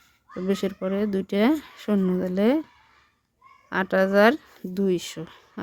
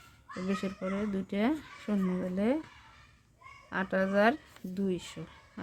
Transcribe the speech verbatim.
চব্বিশের পরে দুইটা শূন্য দিলে আট হাজার দুইশো।